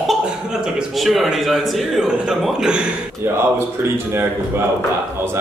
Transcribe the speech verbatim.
That took us forward. Sugar on his own cereal. Don't mind it. Yeah, I was pretty generic as well, but I was